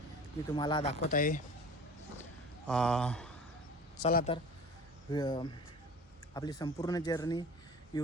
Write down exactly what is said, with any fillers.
ती तुम्हाला दाखवत आहे. चला तर आपली संपूर्ण जर्नी